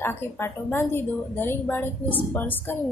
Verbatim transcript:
આંખે પાટો બાંધી દો. દરેક બાળકને સ્પર્શ કરીને